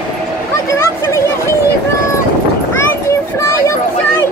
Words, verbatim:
Because you're actually a hero and you fly upside